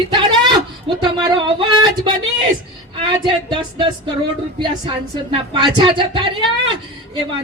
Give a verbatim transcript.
હું તમારો અવાજ બનીશ. આજે દસ દસ કરોડ રૂપિયા સાંસદના પાછા જતા રહ્યા એવા